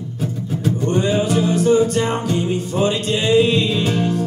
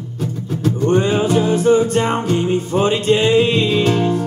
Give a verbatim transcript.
Well, just look down, give me forty days.